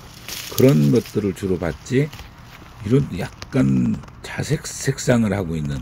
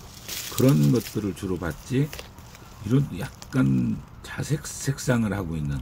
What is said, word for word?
그런 것들을 주로 봤지, 이런 약간 자색 색상을 하고 있는